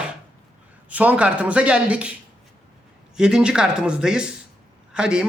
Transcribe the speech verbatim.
Son kartımıza geldik. Yedinci kartımızdayız. Hadi